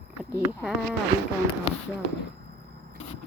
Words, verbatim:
สวัสดีค่ะน้องตองขอเที่ยว